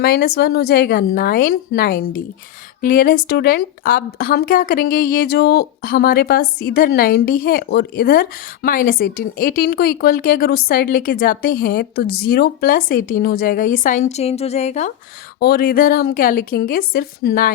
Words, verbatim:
Minus one हो जाएगा nine, nine D. Clear है स्टूडेंट। अब हम क्या करेंगे, ये जो हमारे पास इधर नाइन डी है और इधर माइनस एटीन, एटीन को इक्वल के अगर उस साइड लेके जाते हैं तो जीरो प्लस एटीन हो जाएगा, ये साइन चेंज हो जाएगा और इधर हम क्या लिखेंगे, सिर्फ नाइन